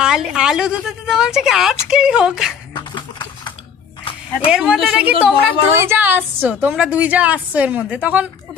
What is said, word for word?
আলু আলু ধুতে দিতে বলছে কি আজকেই হোক। এর মধ্যে নাকি তোমরা দুই যা আসছো তোমরা দুই যা আসছো এর মধ্যে, তখন